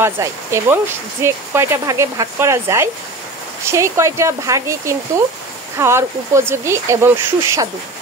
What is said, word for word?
পাওয়া যায় এবং যে কয়টা ভাগে ভাগ করা যায় সেই কয়টা ভাগই কিন্তু খাওয়ার উপযোগী এবং সুস্বাদু।